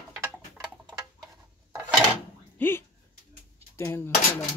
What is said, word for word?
Ten na lang.